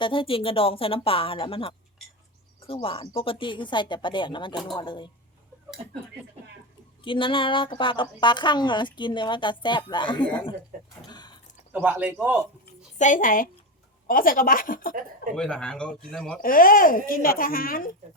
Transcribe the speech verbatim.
แต่ถ้าจริงกระดองใส่น้ำปลาแล้วมันหักคือหวานปกติคือใส่แต่ปลาแดกนะมันจะนัวเลยกินนั่นแล้วก็ปลากับปลาคั่งกินเลยมันก็แซ่บละกระบะเลโก้ใส่ใส่อ๋อใส่กระบะโอ้ยทหารเขากินได้หมดเออกินแบบทหาร